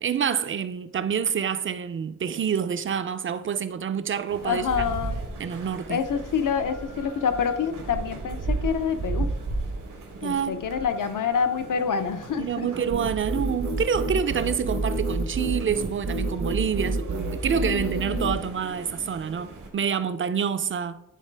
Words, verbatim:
Es más, em, también se hacen tejidos de llama, o sea, vos podés encontrar mucha ropa de llama Ajá. en el norte. Eso sí lo, eso sí lo he escuchado, pero fíjate, también pensé que era de Perú. Ah, Pensé que era, la llama era muy peruana. era muy peruana, ¿no? Creo, creo que también se comparte con Chile, supongo que también con Bolivia. su- Creo que deben tener toda tomada esa zona, ¿no? Media montañosa.